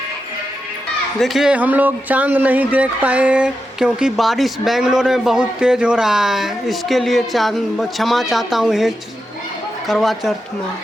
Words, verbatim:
देखिए हम लोग चांद नहीं देख पाए क्योंकि बारिश बेंगलोर में बहुत तेज़ हो रहा है, इसके लिए चांद क्षमा चाहता हूँ हेज करवा चौथ में।